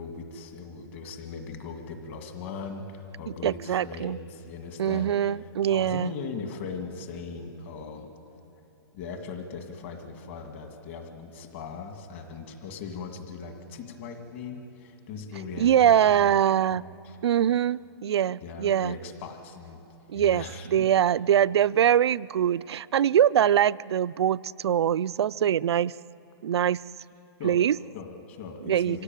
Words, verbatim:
with, they'll say maybe go with a plus one or go exactly. with friends, you understand? Mm-hmm. Yeah. I was hearing a friend saying um, they actually testify to the fact that they have good spas, and also if you want to do like teeth whitening, those areas. Yeah. Mm-hmm. Yeah. They are yeah. experts. Yes, they are. They are. They're very good. And you that like the boat tour, it's also a nice, nice place. Sure, sure, sure. Yeah, you